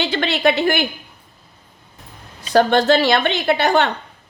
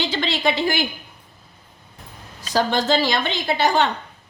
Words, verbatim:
मिर्च बरीक कटी हुई, सब्ज़ धनिया बरीक कटा हुआ,